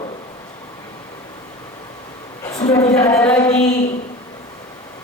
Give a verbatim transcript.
Sudah tidak ada lagi